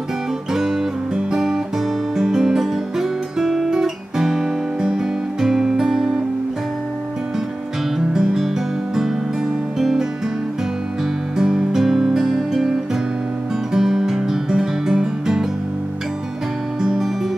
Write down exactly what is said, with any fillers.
(no speech)